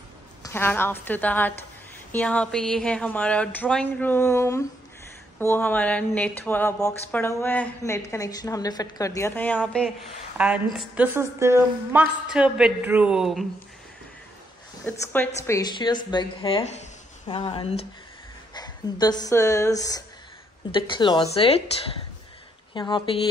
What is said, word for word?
And after that यहाँ पे ये है हमारा ड्राइंग रूम। वो हमारा नेट वाला बॉक्स पड़ा हुआ है, नेट कनेक्शन हमने फिट कर दिया था यहाँ पे। And this is the master bedroom. It's quite spacious, big है। And this is the closet. यहाँ पे